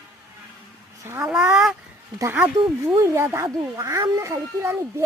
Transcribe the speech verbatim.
শালা দাদু বুইরা দাদু আমনে খালি পিলানি